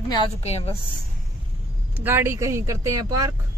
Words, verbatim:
में आ चुके हैं, बस गाड़ी कहीं करते हैं पार्क।